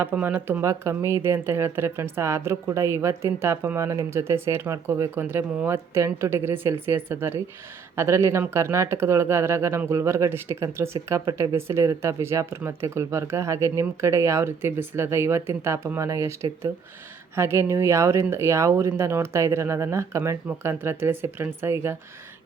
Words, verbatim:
ತಾಪಮಾನ ತುಂಬ ಕಮ್ಮಿ ಇದೆ ಅಂತ ಹೇಳ್ತಾರೆ ಫ್ರೆಂಡ್ಸ್. ಆದರೂ ಕೂಡ ಇವತ್ತಿನ ತಾಪಮಾನ ನಿಮ್ಮ ಜೊತೆ ಶೇರ್ ಮಾಡ್ಕೋಬೇಕು ಅಂದರೆ ಮೂವತ್ತೆಂಟು ಡಿಗ್ರಿ ಸೆಲ್ಸಿಯಸ್ ಅದ ರೀ. ಅದರಲ್ಲಿ ನಮ್ಮ ಕರ್ನಾಟಕದೊಳಗೆ ಅದ್ರಾಗ ನಮ್ಮ ಗುಲ್ಬರ್ಗ ಡಿಸ್ಟಿಕ್ ಅಂತೂ ಸಿಕ್ಕಾಪಟ್ಟೆ ಬಿಸಿಲು ಇರುತ್ತೆ, ಬಿಜಾಪುರ ಮತ್ತು ಗುಲ್ಬರ್ಗ. ಹಾಗೆ ನಿಮ್ಮ ಕಡೆ ಯಾವ ರೀತಿ ಬಿಸಿಲದ, ಇವತ್ತಿನ ತಾಪಮಾನ ಎಷ್ಟಿತ್ತು, ಹಾಗೆ ನೀವು ಯಾವರಿಂದ ಯಾವ ಊರಿಂದ ನೋಡ್ತಾ ಇದ್ದೀರ ಅನ್ನೋದನ್ನು ಕಮೆಂಟ್ ಮುಖಾಂತರ ತಿಳಿಸಿ ಫ್ರೆಂಡ್ಸ. ಈಗ